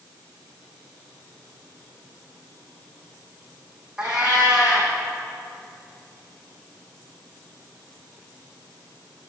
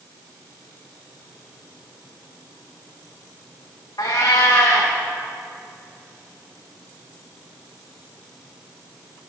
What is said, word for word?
(no speech)